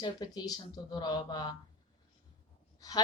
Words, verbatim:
Interpretation Todorova.